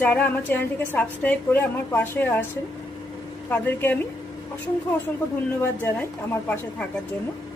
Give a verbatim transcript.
যারা আমার চ্যানেলটিকে সাবস্ক্রাইব করে আমার পাশে আসেন তাদেরকে আমি অসংখ্য অসংখ্য ধন্যবাদ জানাই আমার পাশে থাকার জন্য।